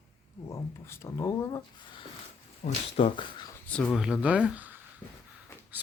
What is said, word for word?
Лампа встановлена. Ось так це виглядає.